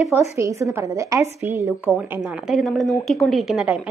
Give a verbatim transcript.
First phase എന്ന് പറയുന്നത് as we look on എന്നാണ്. അതായത് നമ്മൾ നോക്കിക്കൊണ്ടിരിക്കുന്ന ടൈം